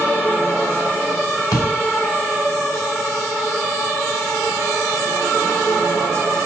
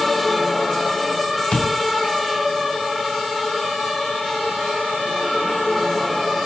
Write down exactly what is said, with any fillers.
(no speech)